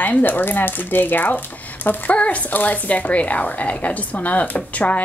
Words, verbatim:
that we're gonna have to dig out. But first, let's decorate our egg. I just wanna try